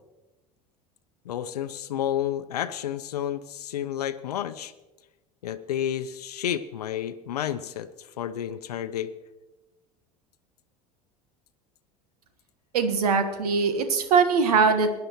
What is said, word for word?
Those sim- small actions don't seem like much, yet they shape my mindset for the entire day. Exactly. It's funny how the